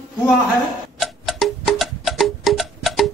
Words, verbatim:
हुआ है।